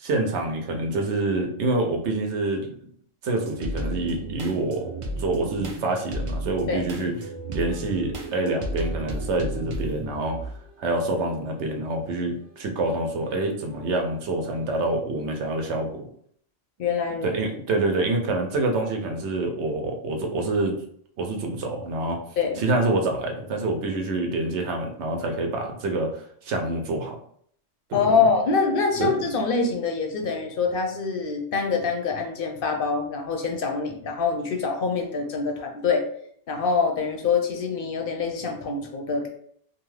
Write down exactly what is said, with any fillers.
现场你可能就是因为我毕竟是这个主题，可能是以以我做，我是发起人嘛，所以我必须去联系哎两边，可能摄影师这边，然后还有受访者那边，然后必须去沟通说，哎怎么样做才能达到我们想要的效果。原来对，因对对对，因为可能这个东西可能是我我做我是我是主轴，然后其他人是我找来的，但是我必须去连接他们，然后才可以把这个项目做好。哦，那那像这种类型的也是等于说它是单个单个案件发包，然后先找你，然后你去找后面的整个团队，然后等于说其实你有点类似像统筹的